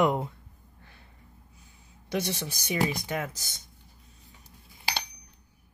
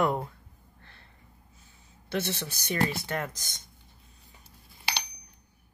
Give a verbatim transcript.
Oh. Those are some serious dents.